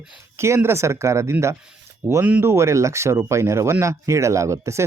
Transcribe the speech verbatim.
ಕೇಂದ್ರ ಸರ್ಕಾರದಿಂದ ಒಂದೂವರೆ ಲಕ್ಷ ರೂಪಾಯಿ ನೆರವನ್ನು ನೀಡಲಾಗುತ್ತೆ.